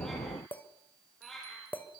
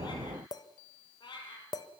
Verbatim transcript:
(no speech)